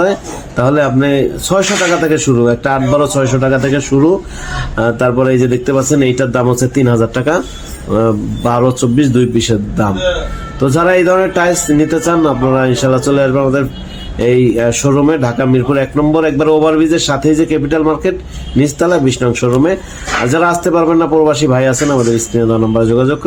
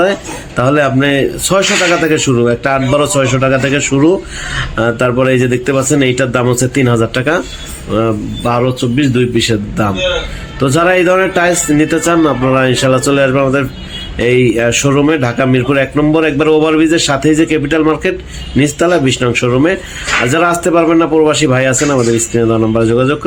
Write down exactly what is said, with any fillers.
তাহলে আপনি ছয়শো টাকা থেকে শুরু, একটা আট বারো ছয়শো টাকা থেকে শুরু। তারপরে এই যে দেখতে পাচ্ছেন এইটার দাম হচ্ছে তিন হাজার টাকা, বারো চব্বিশ দুই পিসের দাম। তো যারা এই ধরনের টাইলস নিতে চান আপনারা ইনশাল্লাহ চলে আসবেন আমাদের এই শোরুমে, ঢাকা মিরপুর এক নম্বর একবার ওভারব্রিজের সাথেই যে ক্যাপিটাল মার্কেট নিচতলা বিশ নং শোরুমে। আর যারা আসতে পারবেন না, প্রবাসী ভাই আছেন, আমাদের স্ক্রিনে দেওয়া নাম্বারে যোগাযোগ